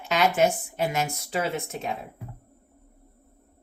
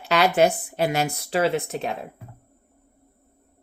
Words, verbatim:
Add this and then stir this together.